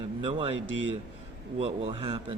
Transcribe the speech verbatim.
I have no idea what will happen.